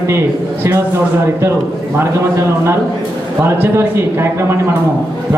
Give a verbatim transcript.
శ్రీనివాస్ గౌడ్ గారు ఇద్దరు మార్గ మధ్యంలో ఉన్నారు. వాళ్ళ వచ్చేసరికి కార్యక్రమాన్ని మనము